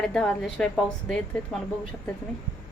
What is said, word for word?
दहा वाजल्याशिवाय पाऊस सुद्धा येतोय, तुम्हाला बघू शकता तुम्ही.